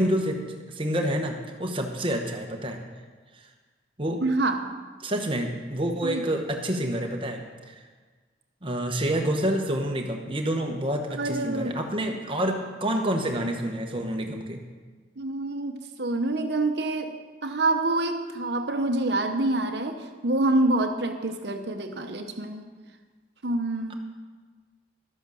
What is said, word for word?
जो सिंगर है ना वो सबसे अच्छा है, पता है वो। हाँ। सच में वो वो एक अच्छे सिंगर है, पता है। अ, श्रेया घोषाल, सोनू निगम, ये दोनों बहुत अच्छे सिंगर हैं। आपने और कौन कौन से गाने सुने हैं सोनू निगम के? हम्म, सोनू निगम के, हाँ वो एक था पर मुझे याद नहीं आ रहा है। वो हम बहुत प्रैक्टिस करते थे कॉलेज में। हम्म,